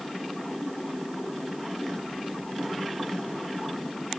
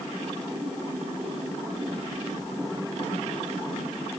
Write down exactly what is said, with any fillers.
(no speech)